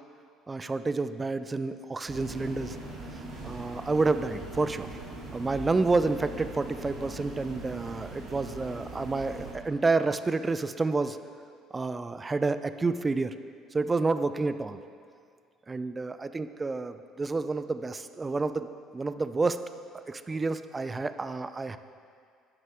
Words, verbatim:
uh, shortage of beds and oxygen cylinders, uh, I would have died for sure. Uh, my lung was infected forty-five percent, and uh, it was uh, uh, my entire respiratory system was uh, had an acute failure, so it was not working at all. And uh, I think uh, this was one of the best, uh, one of the one of the worst experience I had. Uh, I